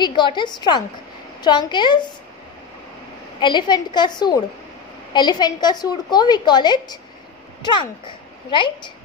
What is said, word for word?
He got his trunk. Trunk is elephant ka sood. Elephant ka sood ko we call it trunk, right?